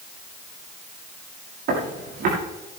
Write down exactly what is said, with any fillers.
(no speech)